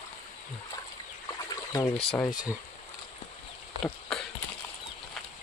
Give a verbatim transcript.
Ang size eh. Krak.